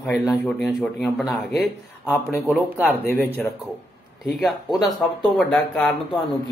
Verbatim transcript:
फाइलां छोटियां छोटियां बना के अपने कोलों घर दे विच रखो। ठीक है, उहदा सब तो वड्डा कारण तुहानूं